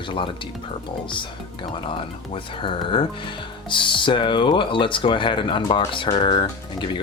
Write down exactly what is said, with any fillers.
There's a lot of deep purples going on with her. So let's go ahead and unbox her and give you